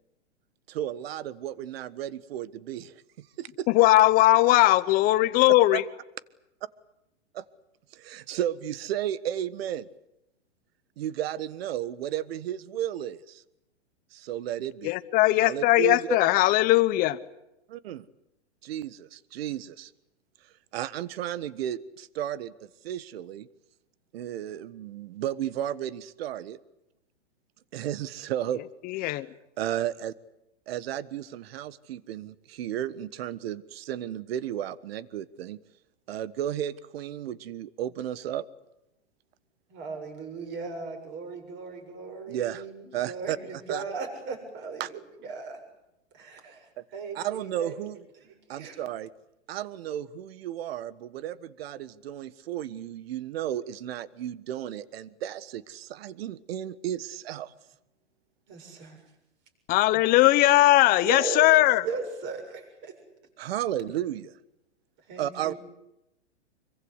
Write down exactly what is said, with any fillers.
to a lot of what we're not ready for it to be. Wow, wow, wow. Glory, glory. So if you say amen, you got to know whatever his will is. So let it be. Yes, sir. Yes, Hallelujah. sir. Yes, sir. Hallelujah. Mm. Jesus, Jesus. I, I'm trying to get started officially, uh, but we've already started. And so yeah. uh, as, as I do some housekeeping here in terms of sending the video out and that good thing, uh, go ahead, Queen. Would you open us up? Hallelujah. Glory, glory, glory. Yeah. Glory to God. Hallelujah. I don't know who, I'm sorry. I don't know who you are, but whatever God is doing for you, you know is not you doing it. And that's exciting in itself. Yes, sir. Hallelujah. Yes, sir. Yes, sir. Hallelujah. Uh, are,